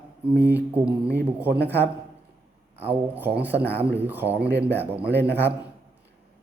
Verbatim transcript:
มีกลุ่มมีบุคคลนะครับเอาของสนามหรือของเรียนแบบออกมาเล่นนะครับ